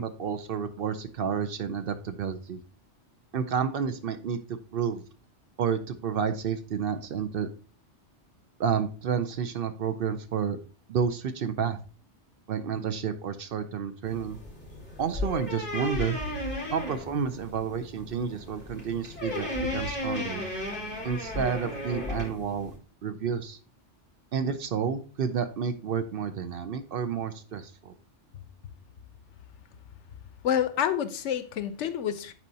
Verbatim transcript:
but also requires courage and adaptability. And companies might need to prove or to provide safety nets and the, um, transitional programs for those switching paths, like mentorship or short-term training. Also, I just wonder how performance evaluation changes when continuous feedback becomes stronger instead of the annual reviews. And if so, could that make work more dynamic or more stressful? Well, I would say continuous